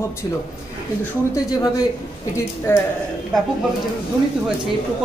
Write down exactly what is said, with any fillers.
ছিল, কিন্তু শুরুতে যেভাবে এটি ব্যাপকভাবে যেভাবে দুর্নীতি হয়েছে এই